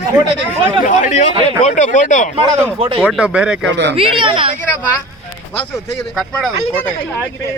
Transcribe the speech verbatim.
photo photo photo ಬೇರೆ camera ವಿಡಿಯೋನಾ cut ಮಾಡೋದು photo